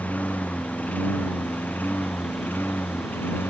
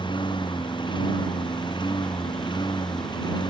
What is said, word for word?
(no speech)